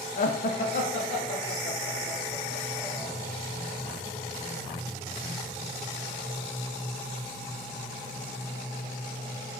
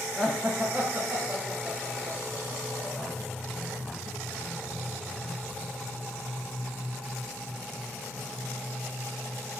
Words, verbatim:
(no speech)